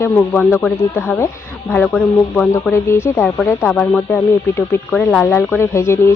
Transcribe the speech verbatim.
মুখ বন্ধ করে দিতে হবে। ভালো করে মুখ বন্ধ করে দিয়েছি। তারপরে তাওয়ার মধ্যে আমি এপিট ওপিট করে লাল লাল করে ভেজে নিয়েছি।